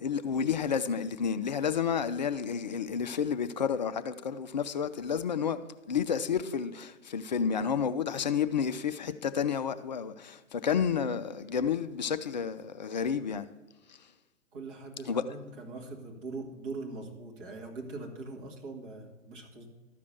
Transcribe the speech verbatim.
ال- وليها لازمه، الاثنين ليها لازمه، اللي هي ال- ال- ال- الافيه اللي بيتكرر او الحاجه اللي بتتكرر، وفي نفس الوقت اللازمه ان هو ليه تاثير في ال- في الفيلم، يعني هو موجود عشان يبني افيه في حته تانية و و و فكان آه، جميل بشكل آه، غريب يعني. كل حد وب- فيهم كان واخد الدور الدور المظبوط، يعني لو جيت تبدلهم اصلا ما- مش هتظبط.